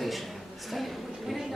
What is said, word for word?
Рішення.